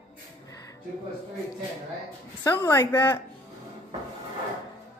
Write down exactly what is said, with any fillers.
Two plus three is ten, right? Something like that.